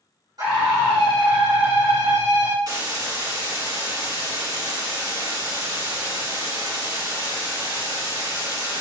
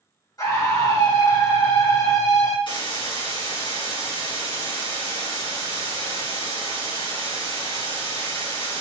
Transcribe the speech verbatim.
(no speech)